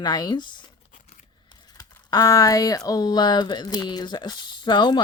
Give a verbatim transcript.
nice. I love these so much.